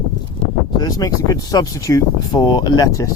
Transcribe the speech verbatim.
So this makes a good substitute for lettuce.